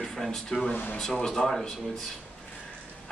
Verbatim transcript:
Friends too, and, and so was Dario. So it's